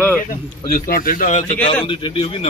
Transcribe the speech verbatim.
ਜਿਸ ਤਰ੍ਹਾਂ ਟੇਢਾ ਹੋਇਆ ਸਰਕਾਰ ਉਹਦੀ ਟੇਢੀ ਹੋ ਗਈ।